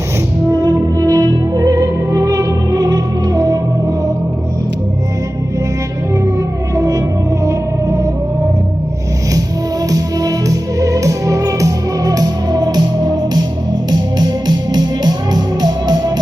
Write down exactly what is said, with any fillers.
(no speech)